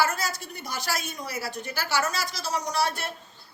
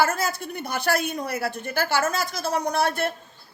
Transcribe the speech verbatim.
কারণে আজকে তুমি ভাষাহীন হয়ে গেছো, যেটার কারণে আজকে তোমার মনে হয় যে